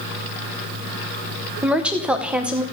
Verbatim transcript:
The merchant felt handsome.